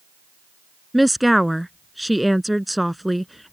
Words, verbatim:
"Miss Gower," she answered softly,